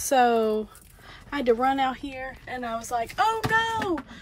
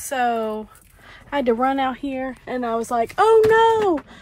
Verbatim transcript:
So I had to run out here and I was like, oh no,